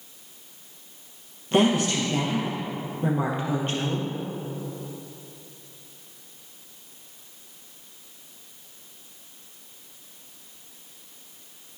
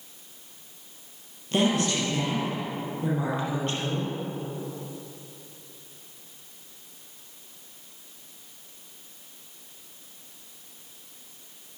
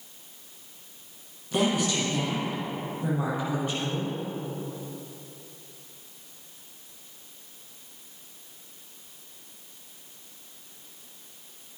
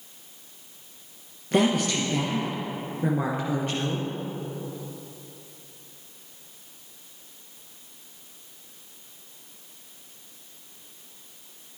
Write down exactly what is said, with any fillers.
"That is too bad," remarked Ojo.